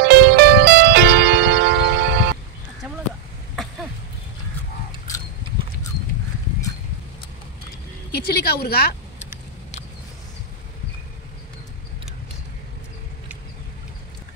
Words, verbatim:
కిచిలికా ఊరుగా